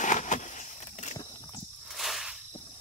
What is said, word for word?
(no speech)